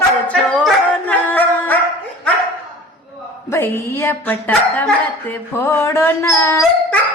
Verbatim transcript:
छोड़ो ना भैया पटाखा मत फोड़ो ना।